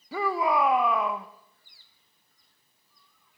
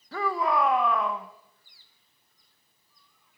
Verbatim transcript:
Wow!